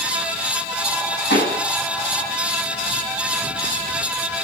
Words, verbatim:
(no speech)